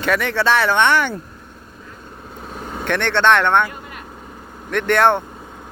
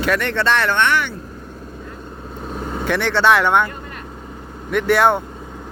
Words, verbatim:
แค่นี้ก็ได้แล้วมั้งแค่นี้ก็ได้แล้วมั้งนิดเดียว